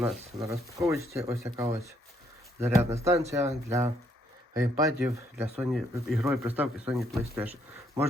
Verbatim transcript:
У нас на розпаковочці ось яка ось зарядна станція для геймпадів, для Sony, ігрової приставки Sony PlayStation.